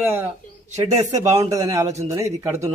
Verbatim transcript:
Shed వేస్తే బాగుంటదనే ఆలోచనతోనే ఇది కడుతున్నాం.